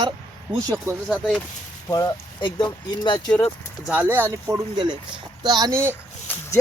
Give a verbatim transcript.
होऊ शकतो. जसं आता हे फळ एकदम इनमॅच्युअर झाले आणि पडून गेले तर आणि जे